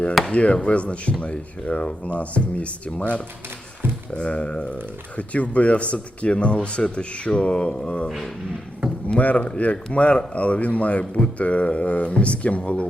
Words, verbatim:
Є визначений в нас в місті мер. Хотів би я все-таки наголосити, що мер як мер, але він має бути міським головою.